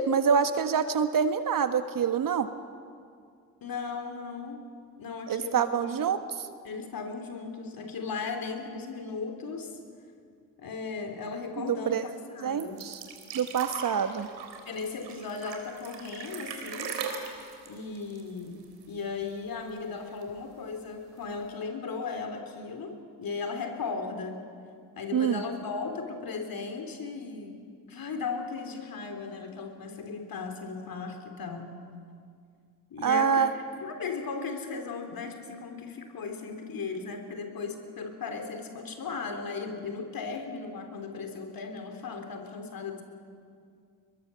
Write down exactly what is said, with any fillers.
Mas eu acho que eles já tinham terminado aquilo, não? Não, não. não aquilo... Eles estavam juntos? Eles estavam juntos. Aquilo lá é dentro dos minutos. É, ela recordando do presente, do passado. Porque nesse episódio ela tá correndo, assim, e, e aí a amiga dela falou alguma coisa com ela que lembrou ela aquilo, e aí ela recorda. Aí depois hum. ela volta pro presente e vai dar uma crise de raiva nela, que ela começa a gritar assim no parque e tal. E ah. é uma vez como que eles resolvem, né? Tipo assim, como que ficou isso entre eles, né? Porque depois, pelo que parece, eles continuaram, né? E, e no término, lá quando apareceu o término, ela fala que tava cansada de